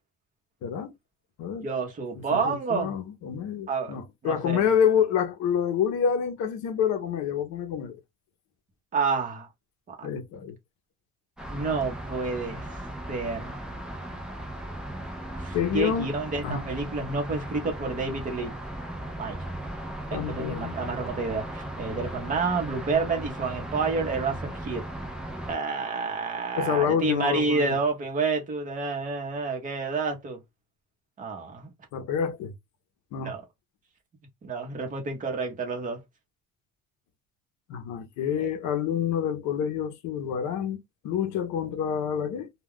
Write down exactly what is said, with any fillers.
¿Verdad? Yo supongo. Comedia. A, no. La no comedia sé. de la, lo de Woody Allen casi siempre era comedia. Voy a poner comedia. Ah, ahí está, ahí. No puede ser. ¿Qué guión? guión de estas películas no fue escrito por David Lynch? Vaya. Tengo que más más remota idea. Eh, Telephone Now, Blue Velvet, Is One Empire, Eras of Kid. Ah, Ti Marie de Doping, güey, tú, ¿qué das tú? Ah. ¿La pegaste? No. No. No, respuesta incorrecta los dos. Ajá, ¿qué alumno del colegio Zurbarán lucha contra la qué?